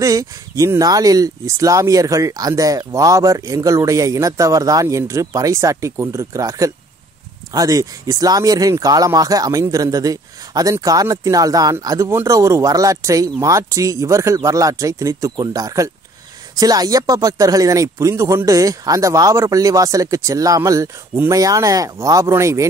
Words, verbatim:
பார்த்து இந்நாளில் இஸ்லாமியர்கள் அந்த பாபர் எங்களுடைய இனத்தவர்தான் என்று பறைசாட்டி கொண்டிருக்கிறார்கள். அது இஸ்லாமியர்களின் காலமாக அமைந்திருந்தது. அதன் காரணத்தினால்தான் அதுபோன்ற ஒரு வரலாற்றை மாற்றி இவர்கள் வரலாற்றை திணித்து கொண்டார்கள். சில ஐயப்ப பக்தர்கள் இதனை புரிந்து கொண்டு அந்த பாபர் பள்ளிவாசலுக்கு செல்லாமல் உண்மையான பாபருனை